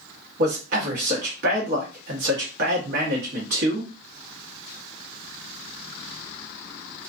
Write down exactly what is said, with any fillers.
Was ever such bad luck and such bad management too?